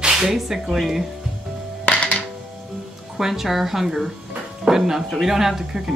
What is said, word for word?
basically quench our hunger good enough that we don't have to cook anymore.